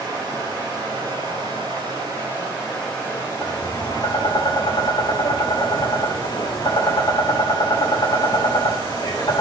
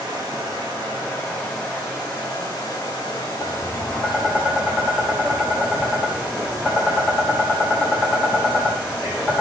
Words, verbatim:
(no speech)